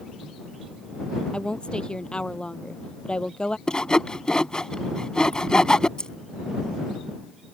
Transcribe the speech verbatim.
I won't stay here an hour longer, but I will go out.